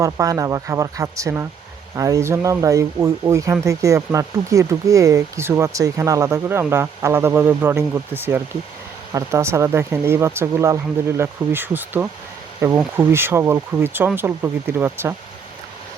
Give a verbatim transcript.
খাবার পায় না বা খাবার খাচ্ছে না, আর এই জন্য আমরা ওই ওইখান থেকে আপনার টুকিয়ে টুকিয়ে কিছু বাচ্চা এখানে আলাদা করে আমরা আলাদাভাবে ব্রডিং করতেছি আর কি। আর তাছাড়া দেখেন এই বাচ্চাগুলো আলহামদুলিল্লাহ খুবই সুস্থ এবং খুবই সবল, খুবই চঞ্চল প্রকৃতির বাচ্চা।